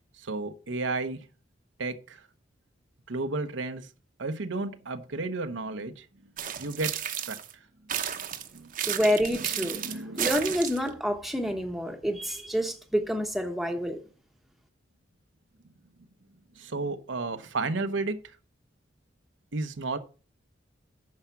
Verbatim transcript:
So, A I, tech, global trends, or if you don't upgrade your knowledge, you get stuck. Very true. Learning is not option anymore. It's just become a survival. So, uh, final verdict is not